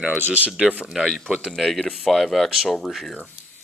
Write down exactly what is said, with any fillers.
Now is this a different, now you put the negative five x over here.